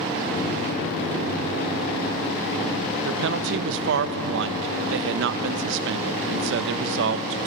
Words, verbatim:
Their penalty was far from light. They had not been suspended, and so they resolved to